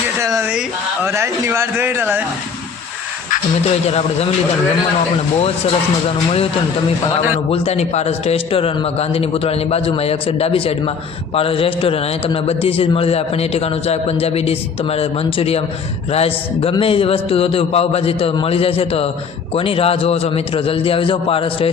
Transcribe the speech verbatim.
મિત્રો અત્યારે આપણે જમી લીધા જમવાનું આપણને બહુ જ સરસ મજાનું મળ્યું હતું ને તમે પણ આવવાનું ભૂલતા નહીં પારસ રેસ્ટોરન્ટમાં ગાંધીની પુતળાની બાજુમાં એક સાઈડ ડાબી સાઈડમાં પારસ રેસ્ટોરન્ટ અહીં તમને બધી ચીજ મળી જાય પનીર ટીકાનું ચાક પંજાબી ડીશ તમારે મંચુરિયમ રાઈસ ગમે એ વસ્તુ હતું પાવભાજી તો મળી જશે તો કોની રાહ જોવો છો મિત્રો જલ્દી આવી જાઓ પારસ